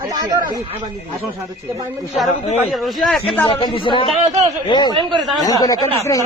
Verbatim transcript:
আসুন সাথে